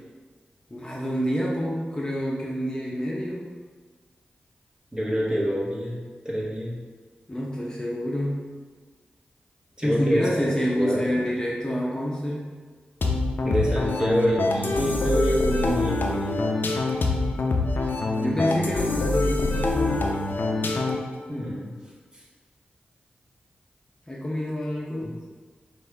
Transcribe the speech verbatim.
Más de un día, pues, creo que un día y medio. Yo creo que dos días, tres días. No estoy seguro. Si supiera si se puede ser directo a Conce. De Santiago de Iquique, creo que es un día. Yo pensé que era un